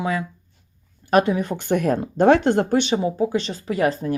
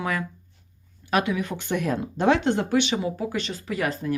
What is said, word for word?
атомів оксигену. Давайте запишемо поки що з поясненням.